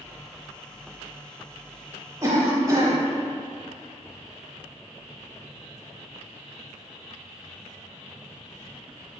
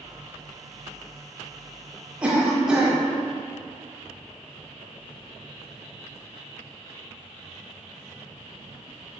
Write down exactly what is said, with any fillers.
(no speech)